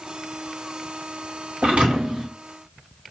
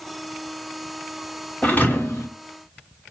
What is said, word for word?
(no speech)